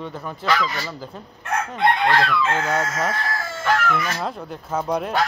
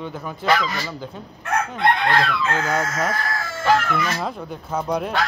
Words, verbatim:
দেখানোর চেষ্টা করলাম। দেখেন হ্যাঁ, এই দেখেন এই রাজহাঁস চীনা হাঁস ওদের খাবারে